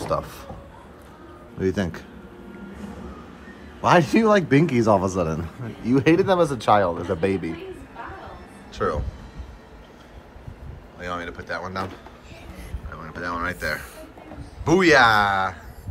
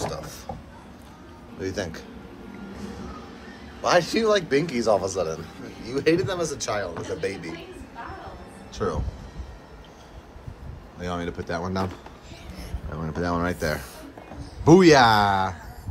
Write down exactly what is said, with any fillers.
stuff. What do you think? Why do you like binkies all of a sudden? You hated them as a child, as a baby. True. You want me to put that one down? I'm gonna put that one right there. Booyah!